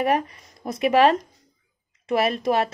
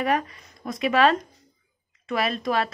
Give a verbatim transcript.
उसके बाद ट्वेल्व तो आता